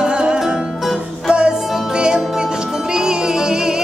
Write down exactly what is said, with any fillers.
Passo o tempo e descobri